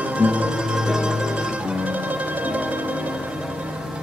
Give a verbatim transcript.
(no speech)